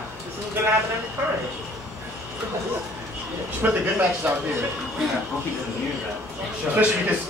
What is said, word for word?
This is going to happen every time. Just put the good matches out here. Yeah, we'll keep it in the news, especially because